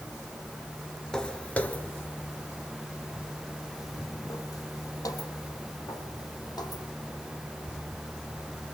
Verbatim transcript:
(no speech)